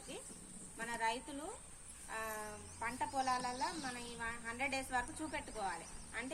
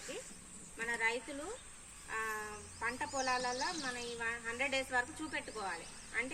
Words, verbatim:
కాబట్టి మన రైతులు పంట పొలాలలో మన ఈ హండ్రెడ్ డేస్ వరకు చూపెట్టుకోవాలి. అంటే